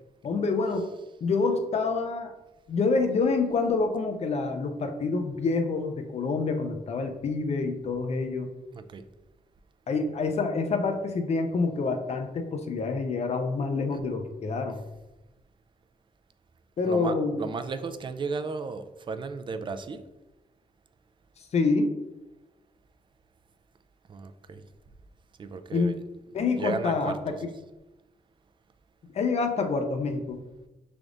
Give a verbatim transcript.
Hombre, bueno, yo estaba, yo de, de vez en cuando veo como que la, los partidos viejos de Colombia, cuando estaba el Pibe y todos ellos. Ok. Ahí, a esa, esa parte sí tenían como que bastantes posibilidades de llegar aún más lejos de lo que quedaron. Pero... Lo más, lo más lejos que han llegado fue en el de Brasil. Sí. Ok. Sí, porque México llegan hasta, a cuartos. Hasta que, ha llegado hasta cuartos México.